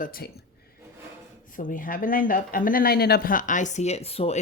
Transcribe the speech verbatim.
the tape. So we have it lined up. I'm going to line it up how I see it. So